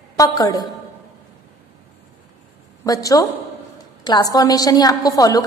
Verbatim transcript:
पकड़। बच्चों class formation ही आपको फॉलो